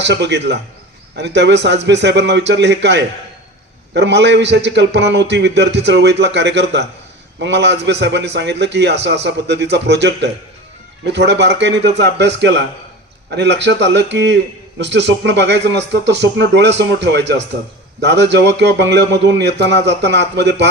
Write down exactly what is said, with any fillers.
बघितला आणि त्यावेळेस आजबे साहेबांना विचारले हे काय, कारण मला या विषयाची कल्पना नव्हती, विद्यार्थी चळवळीतला कार्यकर्ता. मग मला आजबे साहेबांनी सांगितलं की असा असा पद्धतीचा प्रोजेक्ट आहे. मी थोड्या बारकाईने त्याचा अभ्यास केला आणि लक्षात आलं की नुसते स्वप्न बघायचं नसतं तर स्वप्न डोळ्यासमोर ठेवायचे असतात. दादा जेव्हा किंवा बंगल्यामधून येताना जाताना आतमध्ये